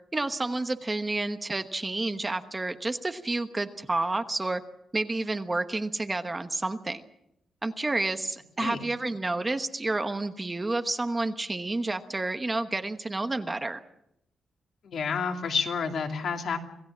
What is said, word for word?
you know, someone's opinion to change after just a few good talks or maybe even working together on something. I'm curious, have you Hey. ever noticed your own view of someone change after, you know, getting to know them better? Yeah, for sure. That has happened